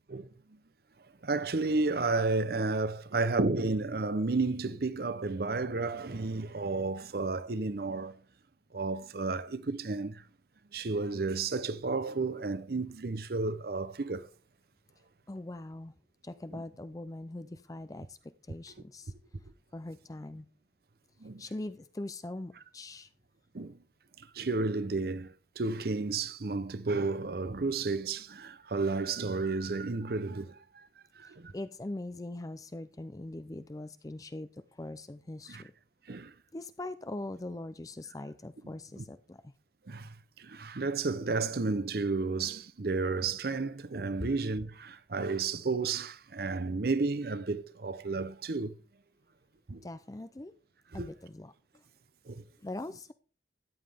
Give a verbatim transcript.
Actually, I have I have been uh, meaning to pick up a biography of uh, Eleanor of uh, Aquitaine. She was uh, such a powerful and influential uh, figure. Oh wow, talk about a woman who defied expectations for her time. She lived through so much. She really did. Two kings, multiple uh, crusades. Her life story is uh, incredible. It's amazing how certain individuals can shape the course of history, despite all the larger societal forces at play. That's a testament to s- their strength and vision, I suppose, and maybe a bit of luck too. Definitely a bit of luck, but also